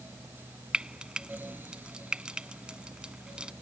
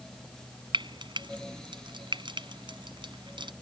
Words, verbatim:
(no speech)